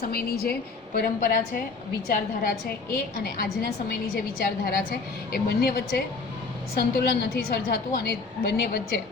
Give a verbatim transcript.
સમયની જે પરંપરા છે, વિચારધારા છે એ અને આજના સમયની જે વિચારધારા છે એ બંને વચ્ચે સંતુલન નથી સર્જાતું અને બંને વચ્ચે